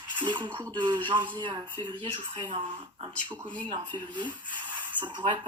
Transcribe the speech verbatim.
les concours de janvier-février, je vous ferai un, un petit cocooning là en février. Ça pourrait être